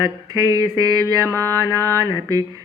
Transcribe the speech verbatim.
सख्यैः सेव्यमानानपि